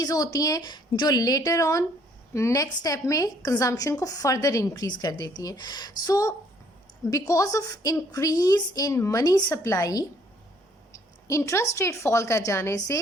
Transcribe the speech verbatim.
होती हैं जो लेटर ऑन नेक्स्ट स्टेप में कंजम्पशन को फर्दर इंक्रीज कर देती हैं. So because of increase in money supply, interest rate fall कर जाने से